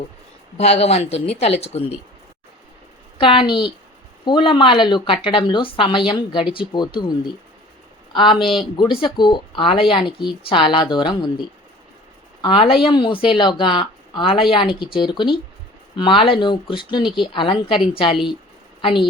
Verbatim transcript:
భగవంతుణ్ణి తలుచుకుంది. కానీ పూలమాలలు కట్టడంలో సమయం గడిచిపోతూ ఉంది. ఆమె గుడిసెకు ఆలయానికి చాలా దూరం ఉంది. ఆలయం మూసేలోగా ఆలయానికి చేరుకుని మాలను కృష్ణునికి అలంకరించాలి అని